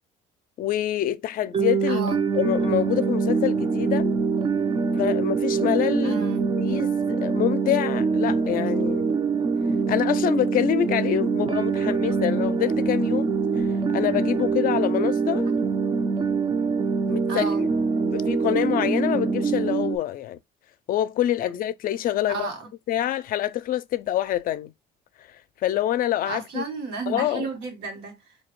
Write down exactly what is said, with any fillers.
والتحديات اللي بتبقى م موجودة في المسلسل جديدة، فما فيش ملل، لذيذ، ممتع، لأ يعني أنا أصلًا باكلمِك عليه بابقى متحمسة، أنا لو فضلت كام يوم أنا باجيبه كده على منصة متسلية، آه. في قناة معينة ما بتجيبش إلا هو يعني، هو بكل الأجزاء تلاقيه شغال آه. أربعة وعشرين ساعة، الحلقة تخلص تبدأ واحدة تانية، فاللي هو أنا لو قعدت أصلًا ده آه. حلو جدًا ده.